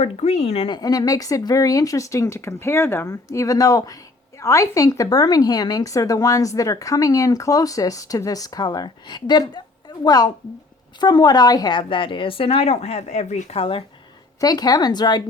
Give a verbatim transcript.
green, and it, and it makes it very interesting to compare them, even though I think the Birmingham inks are the ones that are coming in closest to this color. That, well, from what I have, that is, and I don't have every color. Thank heavens, or I'd